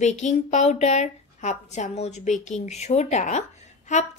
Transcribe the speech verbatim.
baking powder, half চামচ baking soda, half